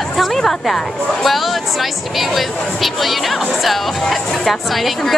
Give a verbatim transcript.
Tell me about that. Well, it's nice to be with people you know, so definitely.